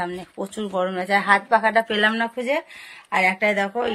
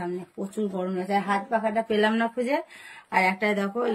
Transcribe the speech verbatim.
সামনে প্রচুর গরম আছে, হাত পাখাটা পেলাম না খুঁজে। আর একটাই দেখো